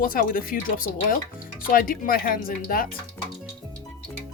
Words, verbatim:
water with a few drops of oil. So I dip my hands in that.